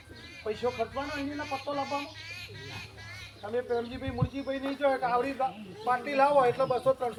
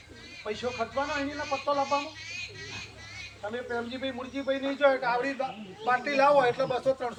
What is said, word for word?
પૈસો ખર્ચવાનો એની પત્તો લાવવામાં તમે પ્રેમજીભાઈ મુરજીભાઈ નહીં જોયો કે આવડી બાટલી લાવો એટલે બસો ત્રણસો